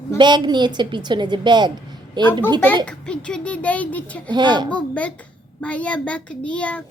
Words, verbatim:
Bag নিয়েছে পিছনে, যে ব্যাগ এর ভিতরে পিছনে দেই দিচ্ছে। হ্যাঁ, আবু ব্যাগ ভাইয়া ব্যাগ দিয়া